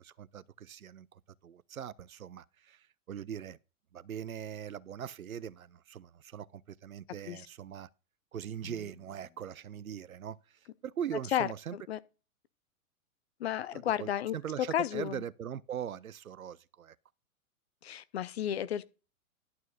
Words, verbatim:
per scontato che siano in contatto WhatsApp, insomma, voglio dire, va bene la buona fede, ma non insomma, non sono completamente, Capis insomma, così ingenuo, ecco, lasciami dire, no. Per cui io, Ma insomma, ho certo, sempre ma ma, ehm, guarda, guarda, in sempre questo lasciato caso perdere, però un po' adesso rosico, ecco. Ma sì, è del